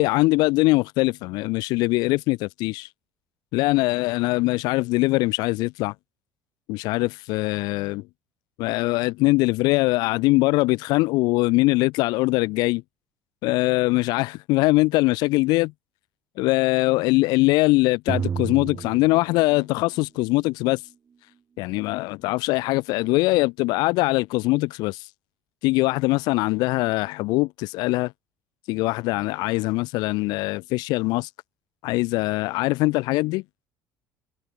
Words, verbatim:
عندي بقى الدنيا مختلفة، م- مش اللي بيقرفني تفتيش. لا، انا انا مش عارف ديليفري مش عايز يطلع، مش عارف. آه، آه، اتنين ديليفري قاعدين بره بيتخانقوا مين اللي يطلع الاوردر الجاي. آه، مش عارف فاهم انت المشاكل ديت. آه، ال- اللي هي ال- بتاعت الكوزموتكس، عندنا واحدة تخصص كوزموتكس بس. يعني ما ما تعرفش اي حاجة في الادوية، هي بتبقى قاعدة على الكوزموتكس بس. تيجي واحدة مثلا عندها حبوب تسألها، تيجي واحدة عن- عايزة مثلا فيشيال ماسك، عايزة، عارف انت الحاجات دي.